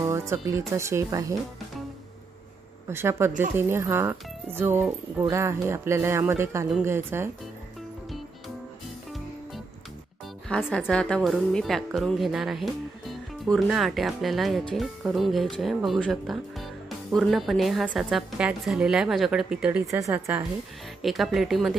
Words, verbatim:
चकलीचा shape आहे। अशा पद्धतीने हा जो गोळा आहे आपल्याला यामध्ये घालून घ्यायचा आहे। हा साचा आता वरून मी पॅक करून घेणार आहे। पूर्ण आटे आपल्याला याचे करून घ्यायचे आहे। बघू शकता पूर्णपणे हा साचा पॅक झालेला आहे। माझ्याकडे पितळीचा साचा आहे। एका प्लेटीमध्ये